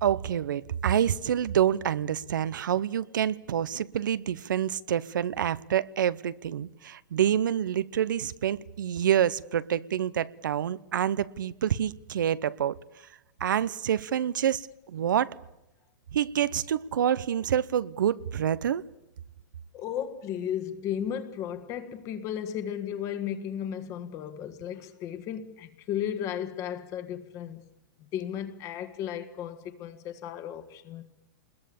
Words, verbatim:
Okay, wait. I still don't understand how you can possibly defend Stefan after everything. Damon literally spent years protecting that town and the people he cared about. And Stefan just what? He gets to call himself a good brother? Oh, please, Damon protect people accidentally while making a mess on purpose. Like Stephen actually tries, that's the difference. Demon act like consequences are optional.